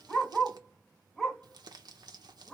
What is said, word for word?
(no speech)